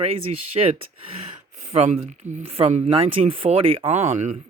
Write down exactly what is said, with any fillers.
crazy shit from from nineteen forty on.